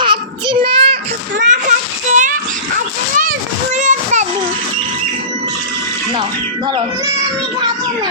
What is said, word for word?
খাচ্ছি না, মা খাচ্ছে, আসলে ভুলে যাচ্ছি। না ধরো, আমি খাবো না।